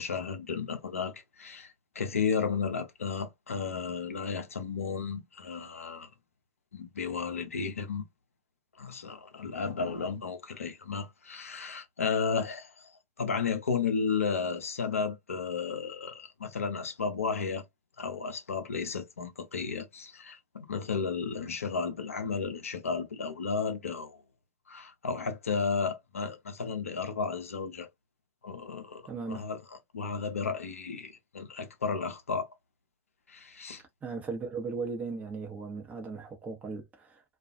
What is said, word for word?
نشاهد أن هناك كثير من الأبناء لا يهتمون بوالديهم، الأب أو الأم أو كليهما. طبعا يكون السبب مثلا أسباب واهية أو أسباب ليست منطقية، مثل الانشغال بالعمل، الانشغال بالأولاد، أو أو حتى مثلا لإرضاء الزوجة. تمام. وهذا برأيي من أكبر الأخطاء. فالبر بالوالدين يعني هو من أعظم حقوق